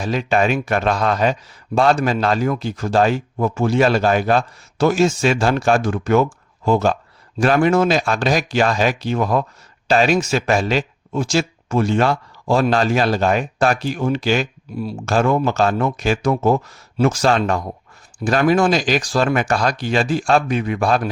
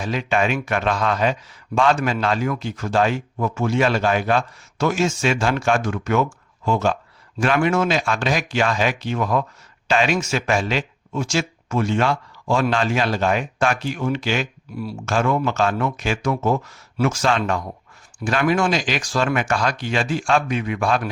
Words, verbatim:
पहले टायरिंग कर रहा है, बाद में नालियों की खुदाई व पुलिया लगाएगा तो इससे धन का दुरुपयोग होगा। ग्रामीणों ने आग्रह किया है कि वह टायरिंग से पहले उचित पुलियां और नालियां लगाए ताकि उनके घरों, मकानों, खेतों को नुकसान न हो। ग्रामीणों ने एक स्वर में कहा कि यदि अब भी विभाग ने